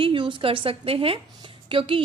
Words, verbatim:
use कर सकते हैं, क्योंकि